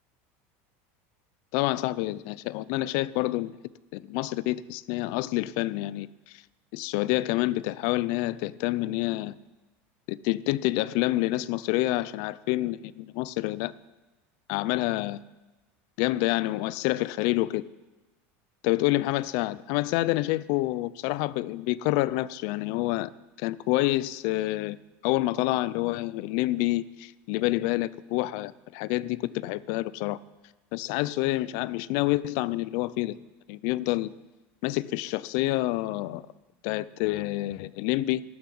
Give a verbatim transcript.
طبعا صعب. أنا شا- والله انا شايف برضو ان حته إن مصر دي تحس ان هي اصل الفن يعني. السعوديه كمان بتحاول ان هي تهتم ان هي ت- تنتج افلام لناس مصريه، عشان عارفين ان مصر لا، اعمالها جامده يعني، ومؤثره في الخليج وكده. انت بتقول لي محمد سعد. محمد سعد انا شايفه بصراحه ب- بيكرر نفسه يعني. هو كان كويس آه، اول ما طلع، اللي هو الليمبي، اللي بالي بالك، بوحه، الحاجات دي كنت بحبها له بصراحه. بس حاسه ايه، مش ع- مش ناوي يطلع من اللي هو فيه ده يعني. بيفضل ماسك في الشخصيه بتاعت آه، الليمبي.